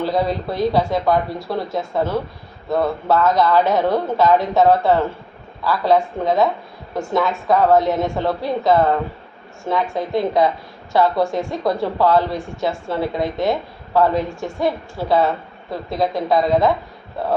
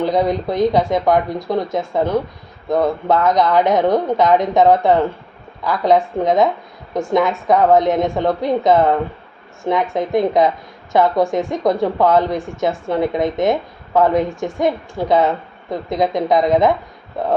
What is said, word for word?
మామూలుగా వెళ్ళిపోయి కాసేపు ఆడిపించుకొని వచ్చేస్తాను. సో బాగా ఆడారు. ఇంకా ఆడిన తర్వాత ఆకలేస్తుంది కదా, స్నాక్స్ కావాలి అనేసలోపు ఇంకా స్నాక్స్ అయితే ఇంకా చాకోస్ వేసి కొంచెం పాలు వేసి ఇచ్చేస్తున్నాను. ఇక్కడైతే పాలు వేసి ఇచ్చేస్తే ఇంకా తృప్తిగా తింటారు కదా.